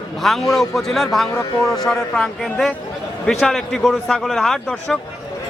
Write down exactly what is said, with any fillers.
ভাঙ্গুড়া উপজেলার ভাঙ্গুড়া পৌর শহরের প্রাণকেন্দ্রে বিশাল একটি গরু ছাগলের হাট দর্শক।